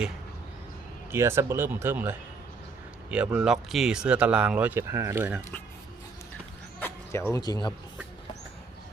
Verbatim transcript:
เกียร์ซับเบอร์เริ่มเทิมเลยเกียร์บนล็อกจี้เสื้อตารางร้อยเจ็ดห้าด้วยนะแจ๋วจริงๆครับ